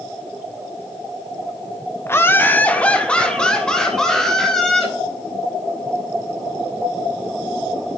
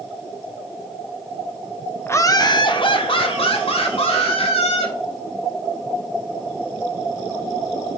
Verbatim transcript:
(no speech)